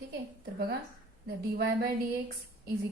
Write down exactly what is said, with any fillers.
ठीक आहे. तर बघा D y by D x is